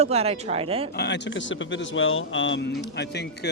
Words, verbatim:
So glad I tried it. I took a sip of it as well. Um, I think